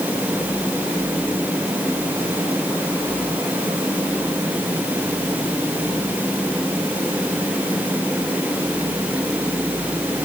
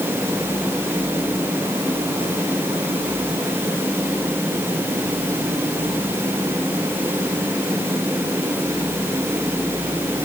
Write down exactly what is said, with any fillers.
(no speech)